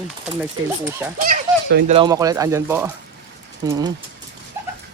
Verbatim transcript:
pag nag-sale po siya. So yung dalawang makulit andyan po. Mm-hmm.